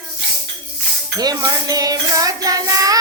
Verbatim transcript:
હે મને વ્રજના